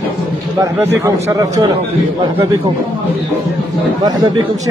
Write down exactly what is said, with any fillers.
مرحبا بكم، شرفتونا. مرحبا بكم مرحبا بكم.